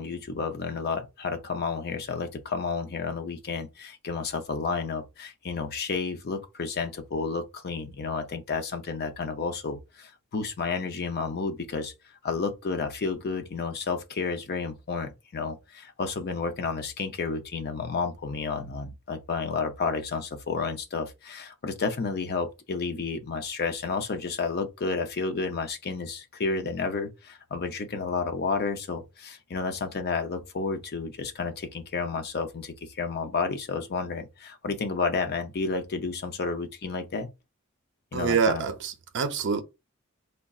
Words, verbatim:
YouTube. I've learned a lot how to come on here. So I like to come on here on the weekend, get myself a lineup, you know, shave, look presentable, look clean. You know, I think that's something that kind of also boosts my energy and my mood because I look good, I feel good. You know, self care is very important. You know, also been working on the skincare routine that my mom put me on, on like buying a lot of products on Sephora and stuff. But it's definitely helped alleviate my stress. And also just I look good, I feel good, my skin is clearer than ever. I've been drinking a lot of water. So you know, that's something that I look forward to, just kind of taking care of myself and taking care of my body. So I was wondering, what do you think about that, man? Do you like to do some sort of routine like that? You Oh know, like yeah, uh, abs- absolutely.